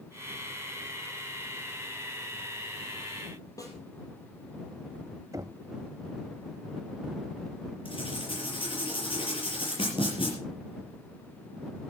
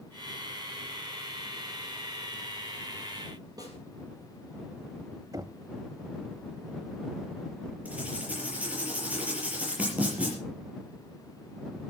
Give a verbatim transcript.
(no speech)